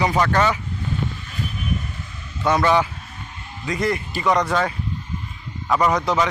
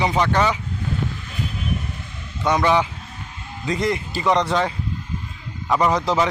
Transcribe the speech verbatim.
একদম ফাঁকা। তো আমরা দেখি কি করা যায়, আবার হয়তো বাড়ি